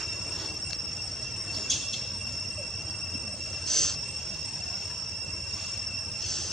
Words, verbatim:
(no speech)